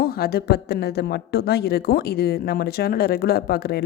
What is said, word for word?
அது பற்றினது மட்டும் தான் இருக்கும். இது நம்ம சேனலை ரெகுலர் பார்க்குற